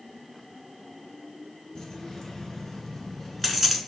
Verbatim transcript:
(no speech)